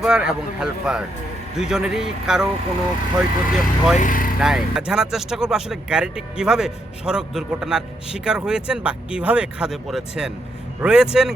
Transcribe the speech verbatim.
এবং হেল্পার দুইজনেরই কারো কোনো ক্ষয়ক্ষতি হয় নাই। জানার চেষ্টা করবো আসলে গাড়িটি কিভাবে সড়ক দুর্ঘটনার শিকার হয়েছেন বা কিভাবে খাদে পড়েছেন। রয়েছেন